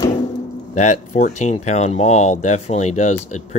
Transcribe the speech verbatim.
that fourteen pound maul definitely does a pretty